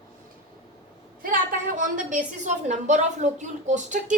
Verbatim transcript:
फिर आता है on the basis of number of locule, कोष्ठक की